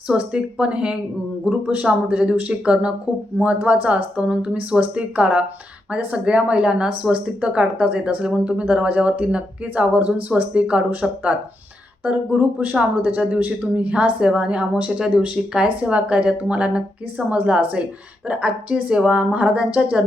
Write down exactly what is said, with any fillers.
स्वस्तिक पण हे गुरुपुष्यामृताच्या दिवशी करणं खूप महत्त्वाचं असतं, म्हणून तुम्ही स्वस्तिक काढा. माझ्या सगळ्या महिलांना स्वस्तिक तर काढताच येत असेल, म्हणून तुम्ही दरवाजावरती नक्कीच आवर्जून स्वस्तिक काढू शकतात. तर गुरुपुष्यामृताच्या दिवशी तुम्ही ह्या सेवा आणि अमावस्येच्या दिवशी काय सेवा करायच्या तुम्हाला नक्कीच समजला असेल. तर आजची सेवा महाराजांच्या चरणी